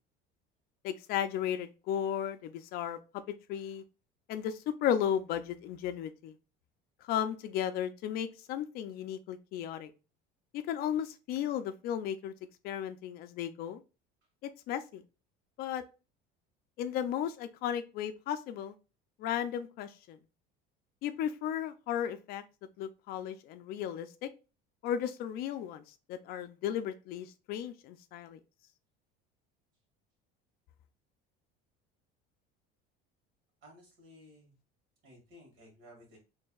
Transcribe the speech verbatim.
The exaggerated gore, the bizarre puppetry, and the super low budget ingenuity come together to make something uniquely chaotic. You can almost feel the filmmakers experimenting as they go. It's messy, but in the most iconic way possible. Random question. Do you prefer horror effects that look polished and realistic, or the surreal ones that are deliberately strange and stylish? Honestly, I think I gravitate